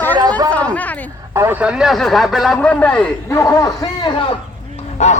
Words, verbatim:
ที่เราฟังเอาสัญญาซื้อขายไปรับเงินได้ยูโคซี่ครับ